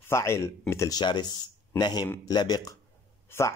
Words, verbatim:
فعل مثل شرس، نهم، لبق.